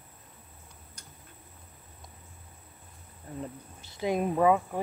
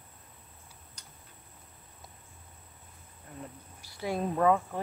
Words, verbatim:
And the steamed broccoli.